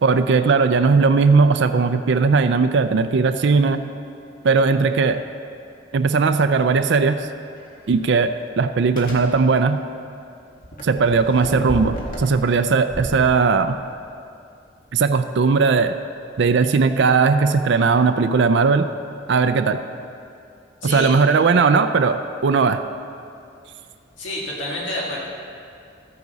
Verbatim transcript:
porque claro, ya no es lo mismo, o sea, como que pierdes la dinámica de tener que ir al cine, pero entre que empezaron a sacar varias series y que las películas no eran tan buenas, se perdió como ese rumbo, o sea, se perdió esa, esa, esa costumbre de, de ir al cine cada vez que se estrenaba una película de Marvel a ver qué tal. O sea, a lo mejor Sí, era buena o no, pero uno va. sí, totalmente de acuerdo.